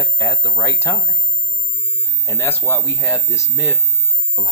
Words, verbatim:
at the right time. And that's why we have this myth